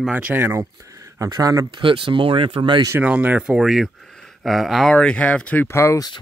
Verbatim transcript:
my channel. I'm trying to put some more information on there for you. Uh, I already have two posts.